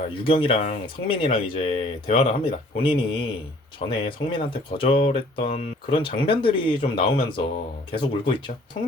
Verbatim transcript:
유경이랑 성민이랑 이제 대화를 합니다. 본인이 전에 성민한테 거절했던 그런 장면들이 좀 나오면서 계속 울고 있죠.